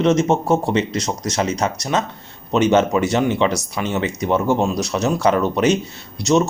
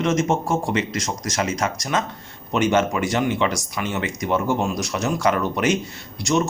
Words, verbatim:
বিরোধী পক্ষ খুব একটি শক্তিশালী থাকছে না। পরিবার পরিজন নিকট স্থানীয় ব্যক্তিবর্গ বন্ধু স্বজন কারোর উপরেই জোর